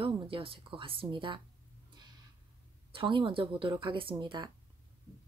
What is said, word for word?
문제였을 것 같습니다. 정의 먼저 보도록 하겠습니다.